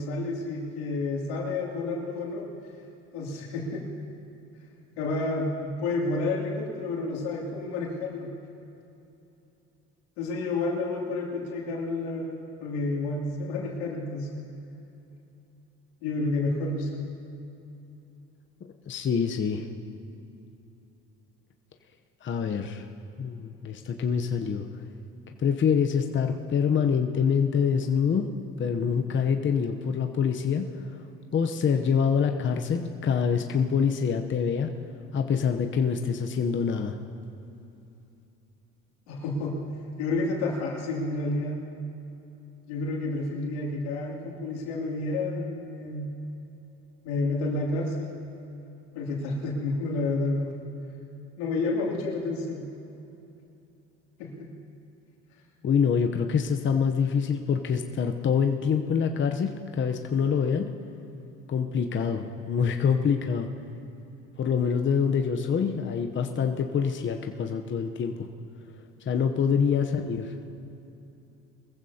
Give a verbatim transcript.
sale, sí, que sale a volar uno o no. Entonces, capaz puedes volar el helicóptero, pero no sabes cómo manejarlo. Entonces yo igual me voy por el coche de Carlos, la verdad, porque igual sé manejar, entonces yo creo que mejor uso. Sí, sí. A ver, mm, esta que me salió. ¿Qué prefieres, estar permanentemente desnudo, pero nunca detenido por la policía? ¿O ser llevado a la cárcel cada vez que un policía te vea, a pesar de que no estés haciendo nada? Yo creo que esto está fácil en realidad. Yo creo que preferiría que cada vez que un policía me viera, eh, me meta en la cárcel, porque estar desnudo, la verdad, no, no me llama mucho la atención. Uy, no, yo creo que esto está más difícil porque estar todo el tiempo en la cárcel, cada vez que uno lo vea, complicado, muy complicado. Por lo menos de donde yo soy, hay bastante policía que pasa todo el tiempo. O sea, no podría salir.